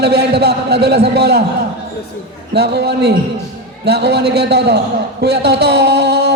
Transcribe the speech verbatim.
Behind the back, nadulas ang bola. Nakuha ni, nakuha ni Kuya Toto. Kuya Toto!